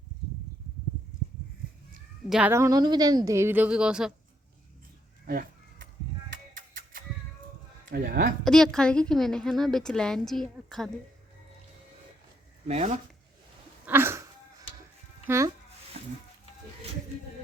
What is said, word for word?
ਜ਼ਿਆਦਾ ਹੁਣ ਉਹਨੂੰ ਵੀ ਦੇ ਦੇ ਵੀ ਦਿਓ ਵੀ ਕੁਛ। ਉਹਦੀ ਅੱਖਾਂ ਦੇਖੀ ਕਿਵੇਂ ਨੇ ਹੈ ਨਾ, ਵਿੱਚ ਲੈਣ ਜੀ ਅੱਖਾਂ ਦੇ। ਮੈਂ ਨਾ ਹਾਂ